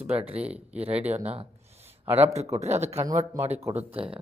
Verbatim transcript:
ಬ್ಯಾಡ್ರಿ ಈ ರೇಡಿಯೋನ ಅಡಾಪ್ಟರ್ ಕೊಡ್ರಿ, ಅದು ಕನ್ವರ್ಟ್ ಮಾಡಿ ಕೊಡುತ್ತೆ.